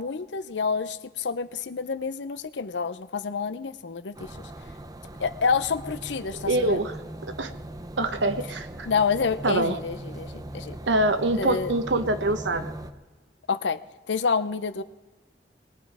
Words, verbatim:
muitas e elas tipo sobem para cima da mesa e não sei o quê, mas elas não fazem mal a ninguém, são lagartixas. Elas são protegidas, estás a ver? Eu. Ok. Não, mas é, tá é bem. Giro, é giro, é giro. É giro. Uh, um, ponto, uh, um ponto a pensar. Ok, tens lá um mirador